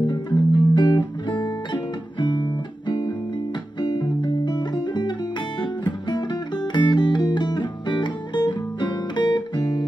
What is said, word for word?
(no speech)